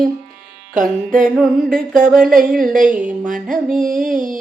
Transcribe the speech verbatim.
கந்தனுண்டு கவலை இல்லை மனமே.